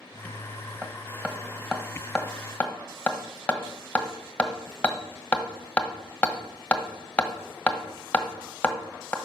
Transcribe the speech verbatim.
(no speech)